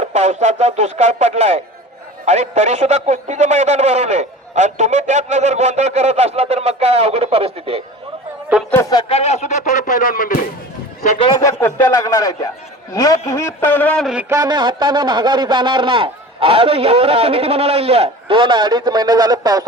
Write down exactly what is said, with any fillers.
पावसाचा दुष्काळ पडलाय आणि तरी सुद्धा कुस्तीचं मैदान भरवलंय आणि तुम्ही त्यात जर गोंधळ करत असला तर मग काय अवघड परिस्थिती आहे. तुमचं सकाळी असू द्या थोडं पैलवान मंडळी, सगळ्या ज्या कुस्त्या लागणार आहे त्या एकही पैलवान रिकाम्या हाताने माघारी जाणार नाही. आज यात्रा समिती म्हणून दोन अडीच महिने झाले पावसा